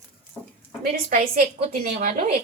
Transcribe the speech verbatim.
మీరు స్పైసీ ఎక్కువ తినేవాళ్ళు